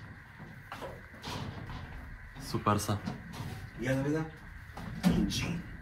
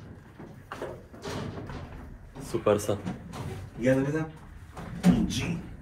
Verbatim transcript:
Supersa. Ja do widzenia.